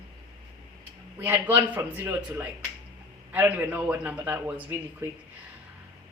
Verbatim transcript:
we had gone from zero to like, I don't even know what number that was, really quick.